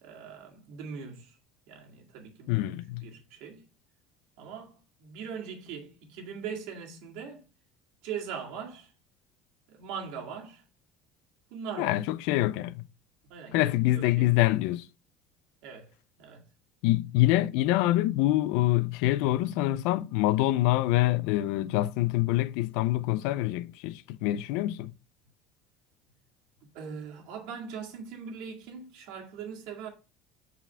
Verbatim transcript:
The Muse. Yani tabii ki büyük hmm. bir şey. Ama bir önceki iki bin beş senesinde Ceza var. Manga var. Bunlar yani var. Çok şey yok yani. Aynen. Klasik bizde şey. Bizden diyorsun. Evet. Evet. Y- yine yine abi bu şeye doğru sanırsam Madonna ve Justin Timberlake de İstanbul'da konser verecekmiş. Hiç gitmeyi düşünüyor musun? Ee, abi ben Justin Timberlake'in şarkılarını sever.